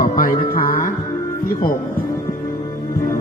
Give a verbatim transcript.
ต่อไปนะคะที่หก